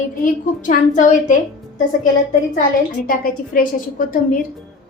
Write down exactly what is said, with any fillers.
इथे खूप छान चव येते, तसं केलं तरी चालेल. आणि टाकायची फ्रेश अशी कोथिंबीर.